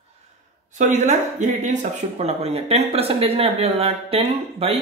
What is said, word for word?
So, this is eighteen substitute. ten percent எப்படி எழுதலாம் ten by